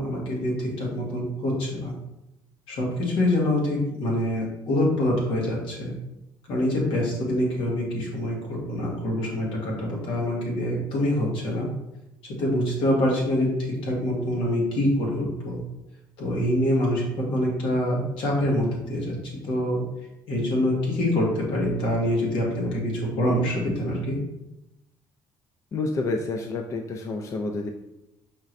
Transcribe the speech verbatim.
আমাকে দিয়ে ঠিকঠাক মতন হচ্ছে না। সবকিছুই যেন ঠিক মানে উলটপালট হয়ে যাচ্ছে। কারণ এই যে ব্যস্ত দিনে কিভাবে কি সময় করব না করব, সময়টা কাটাবো তা আমাকে দিয়ে একদমই হচ্ছে না। সাথে বুঝতেও পারছি না যে ঠিকঠাক মতন আমি কি করে উঠবো। তো এই নিয়ে মানসিকভাবে অনেকটা চাপের মধ্যে দিয়ে যাচ্ছি। তো এর জন্য কি, কি করতে পারি তা নিয়ে যদি আপনি আমাকে কিছু পরামর্শ দিতেন আরকি। বুঝতে পেরেছি আসলে আপনি একটা সমস্যার মধ্যে দিয়ে